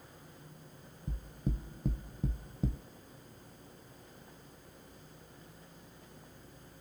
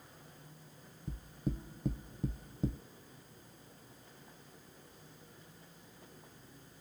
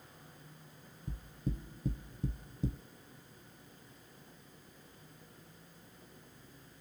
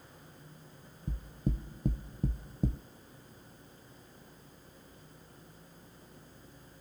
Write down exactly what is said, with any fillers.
(no speech)